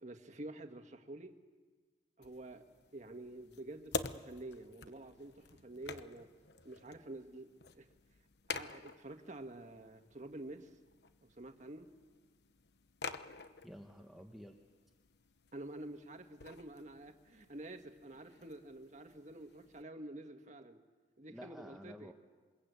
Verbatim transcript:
بس في واحد رشحولي، هو يعني بجد تحفه فنيه، والله العظيم تحفه فنيه. انا مش عارف انا اتفرجت على تراب الماس او سمعت عنه. يا نهار ابيض، انا انا مش عارف ازاي انا انا انا اسف، انا عارف انا انا مش عارف ازاي انا ما اتفرجتش عليه اول ما نزل فعلا، دي كانت لا انا غلطتي.